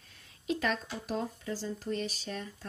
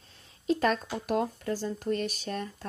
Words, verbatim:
I tak oto prezentuje się ta